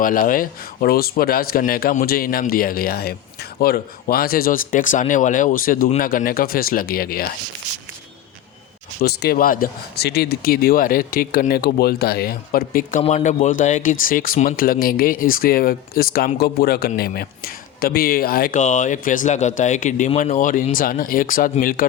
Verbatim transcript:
वाला है और उस पर राज करने का मुझे इनाम दिया गया है और वहाँ से जो टैक्स आने वाला है उसे दुगना करने का फैसला किया गया है। उसके बाद सिटी की दीवारें ठीक करने को बोलता है, पर पिक कमांडर बोलता है कि सिक्स मंथ लगेंगे इसके इस काम को पूरा करने में। तभी एक एक फैसला करता है कि डीमन और इंसान एक साथ मिलकर